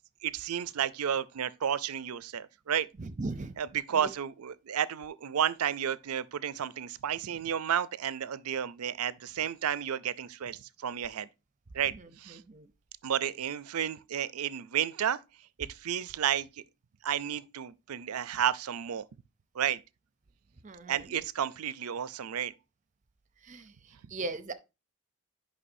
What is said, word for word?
it seems like you're, you know, torturing yourself, right? Uh, because uh, at w- one time you're, you know, putting something spicy in your mouth, and uh, the, um, the- at the same time you're getting sweats from your head, right? But i- in win- uh, in winter it feels like I need to p- uh, have some more, right? And it's completely awesome, right? Yes,